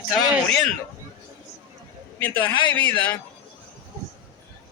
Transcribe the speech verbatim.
Estaba muriendo. Mientras hay vida,